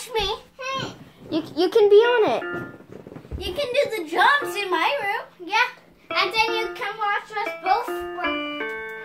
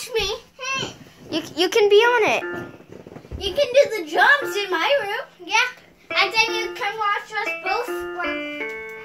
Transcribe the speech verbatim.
It's me. Hey. You, you can be on it. You can do the jumps in my room. Yeah. And then you can watch us both work.